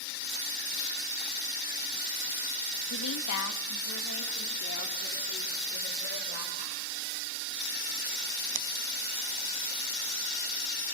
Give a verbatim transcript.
He leaned back and drew away a few scales for the beast with his little black eye.